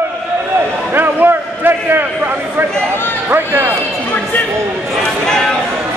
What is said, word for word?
Now work, take down, I mean break down, break down.